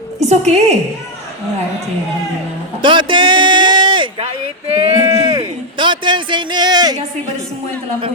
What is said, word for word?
It's okay. Alright, okay. Toti! Kaiti! Toti, sini! Terima kasih pada semua yang telah